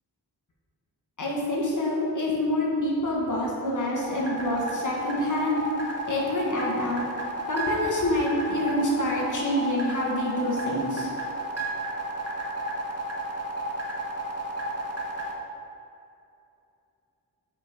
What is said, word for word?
I think so. If more people bought less and bought secondhand, it would add up. Companies might even start changing how they do things.